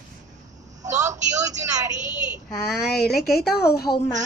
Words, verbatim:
Cô kêu chú nào đi. Hai, lấy ký tố hưu hôn mà.